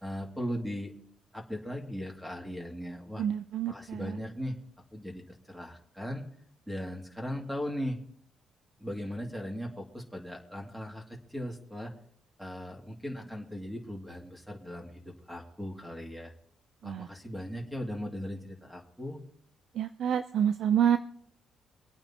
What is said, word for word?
eee, perlu di-update lagi ya keahliannya. Wah, Bener banget, makasih Kak. banyak nih, aku jadi tercerahkan dan sekarang tahu nih bagaimana caranya fokus pada langkah-langkah kecil setelah, eee, mungkin akan terjadi perubahan besar dalam hidup aku kali ya. Wah, Wah, makasih banyak ya udah mau dengerin cerita aku. ya Kak, sama-sama.